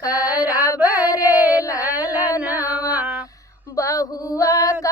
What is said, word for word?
खराब रे ललनवा बहुआ